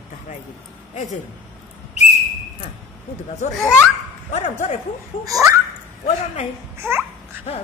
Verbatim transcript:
Tarai gini. Eh Jin. Hah, fu tuh gak sore. Orang sore fu fu. Orang naik.